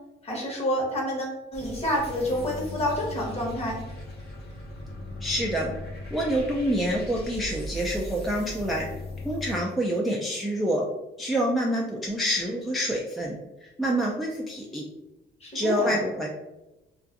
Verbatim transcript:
还是说它们能一下子就恢复到正常状态？是的，蜗牛冬眠或避暑结束后刚出来，通常会有点虚弱，需要慢慢补充食物和水分，慢慢恢复体力。只要是这样。外部环